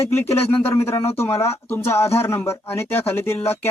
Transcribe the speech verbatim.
click केल्यानंतर मित्रांनो तुम्हाला तुमचा आधार नंबर आणि त्याखाली दिलेला